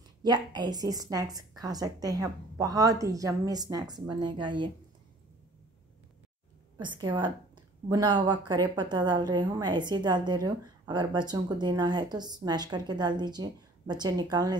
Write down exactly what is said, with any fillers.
या ऐसे स्नैक्स खा सकते हैं। बहुत ही यम्मी स्नैक्स बनेगा ये। उसके बाद भुना हुआ करी पत्ता डाल रही हूँ मैं, ऐसे ही डाल दे रही हूँ। अगर बच्चों को देना है तो स्मैश करके डाल दीजिए, बच्चे निकाल नहीं